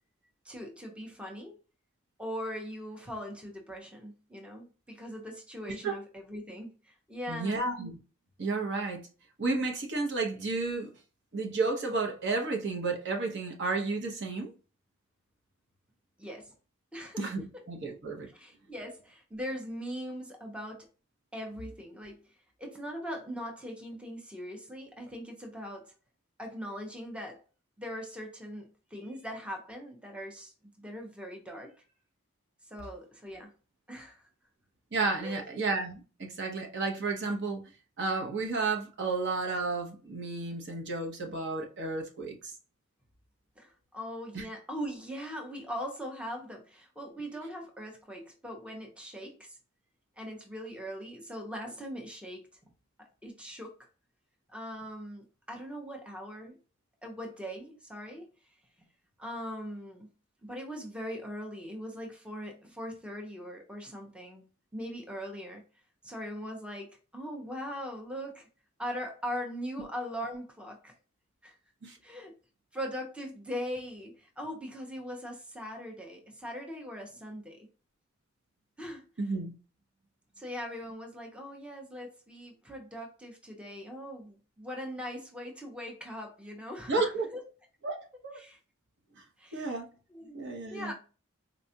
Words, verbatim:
to to be funny, or you fall into depression, you know, because of the situation of everything. Yeah. Yeah, you're right. We Mexicans like do the jokes about everything, but everything. Are you the same? Yes. Okay, perfect. Yes, there's memes about everything. Like, it's not about not taking things seriously. I think it's about acknowledging that there are certain things that happen that are s- that are very dark. So so yeah. Yeah, yeah, yeah, exactly. Like for example, uh, we have a lot of memes and jokes about earthquakes. Oh yeah. Oh yeah, we also have them. Well, we don't have earthquakes, but when it shakes and it's really early. So last time it shaked, uh, it shook. Um I don't know what hour, uh, what day, sorry. Um but it was very early. It was like four four thirty or or something, maybe earlier. Sorry, and was like, "Oh wow, look at our, our new alarm clock. Productive day." Oh, because it was a Saturday. A Saturday or a Sunday. Mhm. So yeah, everyone was like, "Oh yes, let's be productive today." Oh, what a nice way to wake up, you know? Yeah, yeah, yeah, yeah. Yeah.